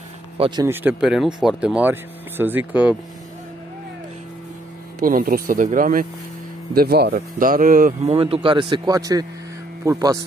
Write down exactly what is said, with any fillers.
Face niște pere nu foarte mari, să zic că până într-o sută de grame de vară, dar în momentul în care se coace, pulpa